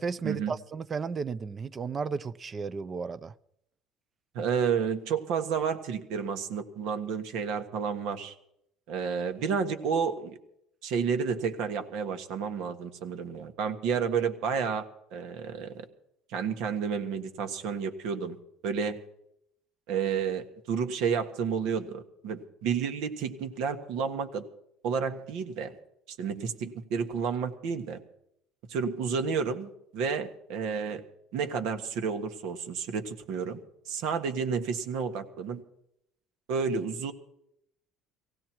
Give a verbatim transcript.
Nefes Hı hı. meditasyonu falan denedin mi hiç? Onlar da çok işe yarıyor bu arada. Ee, çok fazla var triklerim aslında, kullandığım şeyler falan var. Ee, birazcık o şeyleri de tekrar yapmaya başlamam lazım sanırım ya. Ben bir ara böyle bayağı e, kendi kendime meditasyon yapıyordum. Böyle e, durup şey yaptığım oluyordu. Ve belirli teknikler kullanmak olarak değil de, işte nefes teknikleri kullanmak değil de, atıyorum uzanıyorum ve e, ne kadar süre olursa olsun süre tutmuyorum. Sadece nefesime odaklanıp böyle uzun